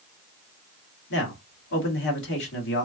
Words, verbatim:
Now, open the habitation of the